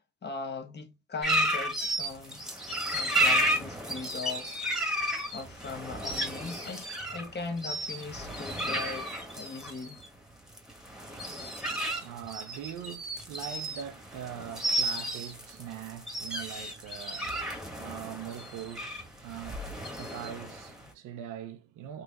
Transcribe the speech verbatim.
Uh, the kind that um, uh, twice the speed of, of from a movie. I, I can uh, finish food that easy. Uh, do you like that uh, classic snacks, you know, like uh, uh, murukos, uh, rice, sidai, you know,